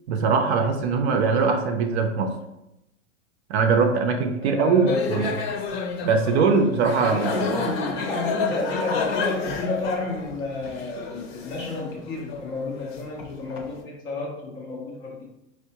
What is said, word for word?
بصراحة بحس إن هم بيعملوا أحسن بيتزا في مصر. أنا جربت أماكن كتير قوي بس بس دول بصراحة لا. كنا بنعمل الناشونال كتير، كنا موجود ناشونال وكان موجود بيتزا هات وكان موجود هاردي.